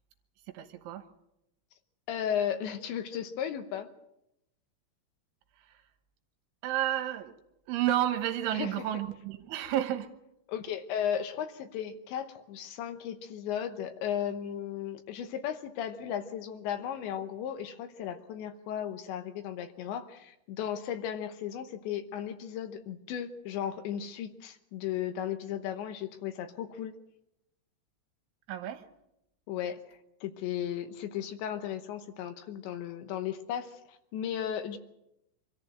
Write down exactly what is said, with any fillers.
Il s'est passé quoi? Euh, tu veux que je te spoil ou pas? Euh, non, mais vas-y dans les grandes lignes. Ok, euh, je crois que c'était quatre ou cinq épisodes. Euh, je sais pas si tu as vu la saison d'avant, mais en gros, et je crois que c'est la première fois où ça arrivait dans Black Mirror, dans cette dernière saison, c'était un épisode deux, genre une suite de d'un épisode d'avant, et j'ai trouvé ça trop cool. Ah ouais? Ouais, c'était c'était super intéressant, c'était un truc dans le dans l'espace. Mais euh,